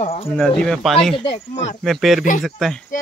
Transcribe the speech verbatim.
नदी में पानी में पैर भीग सकता है।